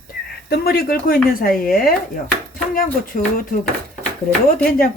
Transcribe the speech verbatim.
자, 뜬물이 끓고 있는 사이에 청양고추 두 개, 그리고 된장